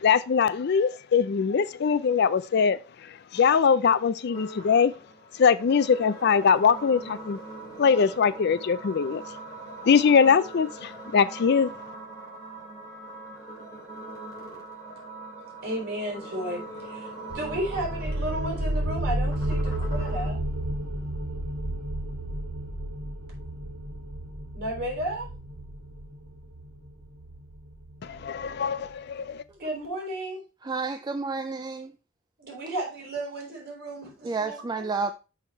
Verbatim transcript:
Last but not least, if you missed anything that was said, download Got One T V today, select music, and find Got Walking and Talking playlists right there at your convenience. These are your announcements. Back to you. Amen, Joy. Do we have any little ones in the room? I don't see Daquetta. Narrator? Good morning. Hi, good morning. Do we have any little ones in the room? Yes, my love.